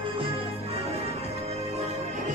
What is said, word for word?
(no speech)